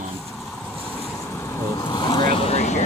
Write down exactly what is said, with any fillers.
Um, gravel right here.